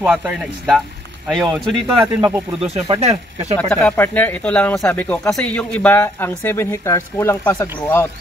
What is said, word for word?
water na isda. Ayun, so dito natin mapoproduce yung partner. Kasi At partner. saka partner, ito lang ang masabi ko. Kasi yung iba, ang seven hectares kulang pa sa grow out.